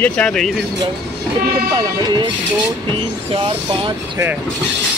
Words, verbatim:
ये चाय रही थी इसमें, तकरीबन पाया एक दो तीन चार पाँच छः